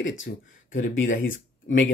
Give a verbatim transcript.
to? Could it be that he's making